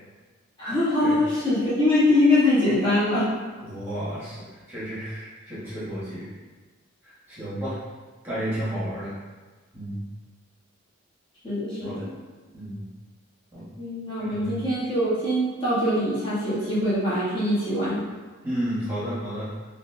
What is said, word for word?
是的，因为第一个太简单了。哇塞，这这真缺国籍，行吧，但也挺好玩儿的。嗯，是的，是好，的。嗯，好，嗯，那我们今嗯天就先到这里，下次有机会的话还可以一起玩。嗯，好的好的。